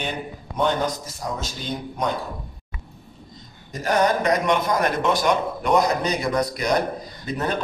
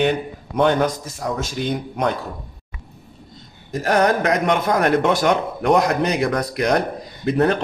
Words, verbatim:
ماينس تسعة وعشرين مايكرو. الآن بعد ما رفعنا البرشر لواحد ميجا باسكال بدنا نقرأ